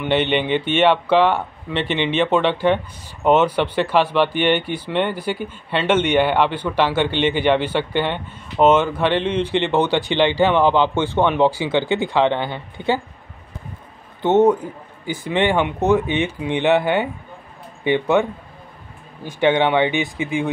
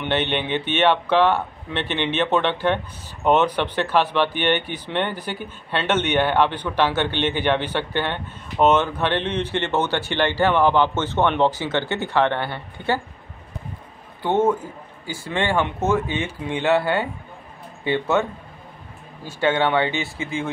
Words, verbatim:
नहीं लेंगे। तो ये आपका मेक इन इंडिया प्रोडक्ट है। और सबसे खास बात यह है कि इसमें जैसे कि हैंडल दिया है, आप इसको टांग करके लेके जा भी सकते हैं और घरेलू यूज के लिए बहुत अच्छी लाइट है। अब आपको इसको अनबॉक्सिंग करके दिखा रहे हैं, ठीक है। तो इसमें हमको एक मिला है पेपर, इंस्टाग्राम आईडी इसकी दी हुई